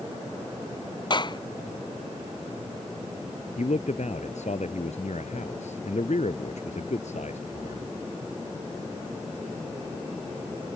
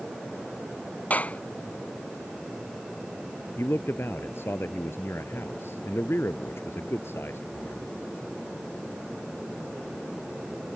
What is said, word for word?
He looked about and saw that he was near a house, in the rear of which was a good-sized pond.